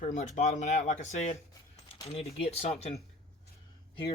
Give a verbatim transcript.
pretty much bottoming out, like I said. We need to get something